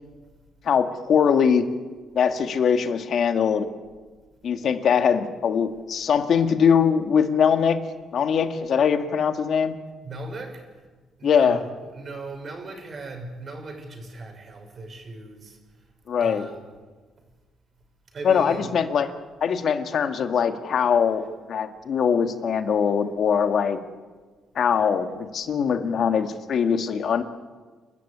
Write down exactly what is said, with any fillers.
how poorly that situation was handled, you think that had a, something to do with Melnyk? Melnyk? Is that how you pronounce his name? Melnyk? Yeah. No, Melnyk had Melnyk just had health issues. Right. Uh, I no, mean, no, I just meant like I just meant in terms of like how that deal was handled, or like how the team was managed previously. Un-